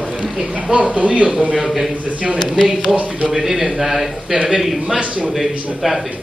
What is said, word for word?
e ti porto io come organizzazione nei posti dove devi andare per avere il massimo dei risultati